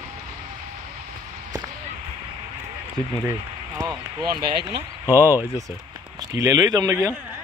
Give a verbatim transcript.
જીતનું રે હા કોણ ભાઈ આજો ને હા આજો છે કી લે લો તમને ક્યાં